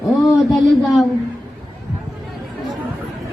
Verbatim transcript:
ও তাহলে যাও।